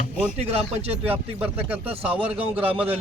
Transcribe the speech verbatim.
ಗೋಂತಿ ಗ್ರಾಮ ಪಂಚಾಯತ್ ವ್ಯಾಪ್ತಿಗೆ ಬರ್ತಕ್ಕಂಥ ಸಾವರ್ಗಾಂವ್ ಗ್ರಾಮದಲ್ಲಿ